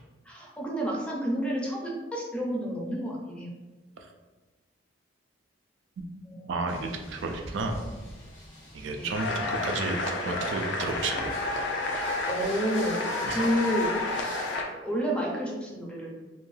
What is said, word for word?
어 근데 막상 그 노래를 처음부터 끝까지 들어본 적은 없는 것 같긴 해요. 음. 아 이게 들어있구나. 이게 처음부터 끝까지 어떻게 들어보실래요? 어 그 원래 마이클 잭슨 노래를